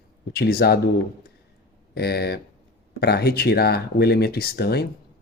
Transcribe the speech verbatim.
utilizado é, para retirar o elemento estanho.